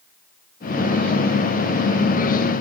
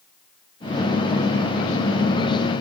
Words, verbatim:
(no speech)